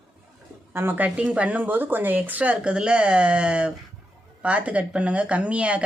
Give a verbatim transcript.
நம்ம கட்டிங் பண்ணும்போது கொஞ்சம் எக்ஸ்ட்ரா இருக்கிறதுல பார்த்து கட் பண்ணுங்கள். கம்மியாக